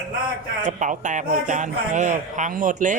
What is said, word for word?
กระเป๋าแตกหมดจานเออพังหมดเละ